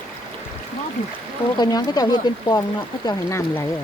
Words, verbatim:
โอ้ก็ย้อนเขาเจ้าเฮ็ดเป็นปองเนาะเขาเจ้าให้น้ำไหล